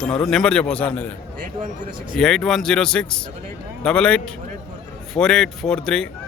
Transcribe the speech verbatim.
చెప్తున్నారు. నెంబర్ చెప్పు సార్ నీది. Eight one zero six double eight four eight four three.